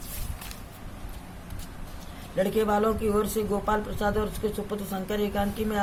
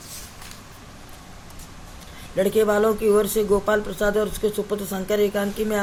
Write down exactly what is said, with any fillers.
लड़के वालों की ओर से गोपाल प्रसाद और उसके सुपुत्र शंकर एकांकी में